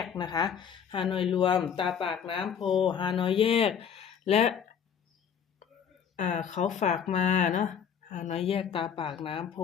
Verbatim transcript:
กนะคะฮานอยรวมตาปากน้ำโพฮานอยแยกและอ่าเขาฝากมาเนาะฮานอยแยกตาปากน้ำโพ